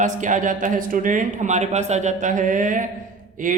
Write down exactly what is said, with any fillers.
पास क्या आ जाता है स्टूडेंट, हमारे पास आ जाता है